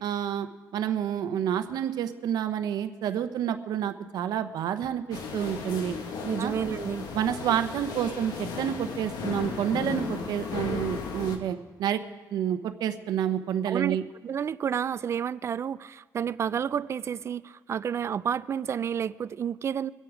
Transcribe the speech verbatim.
ఆహ్, మనము నాశనం చేస్తున్నామని చదువుతున్నప్పుడు నాకు చాలా బాధ అనిపిస్తూ ఉంటుంది. ఆ! నిజమేనండి. మన స్వార్థం కోసం చెట్లను కొట్టేస్తున్నాం. కొండలను కొట్టే ఆహ్, అంటే నరి హ్మ్. కొట్టేస్తున్నాము అవునండి. కొండలని. కొండలని కూడా అసలేమంటారు, దాన్ని పగలగొట్టేసేసి అక్కడ అపార్ట్‌మెంట్స్ అని లేకపోతే ఇంకేదన్నా